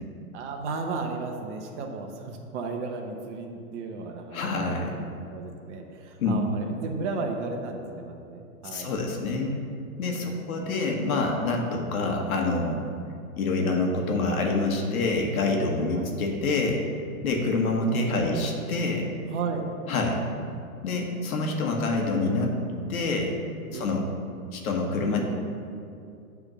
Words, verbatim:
ああ、まあまあありますね。しかもその間が密林っていうのはなかなかなかはい。ったものですね。あ、わうん。かります。で、村まで行かれたんですね、まずね。はい。そうですね。で、そこで、まあ、なんとか、あの、いろいろなことがありまして、ガイドを見つけて、で、車も手配して、はい。はい。で、その人がガイドになって、その人の車